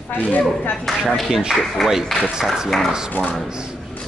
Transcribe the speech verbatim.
the championship weight for Tatiana Suarez.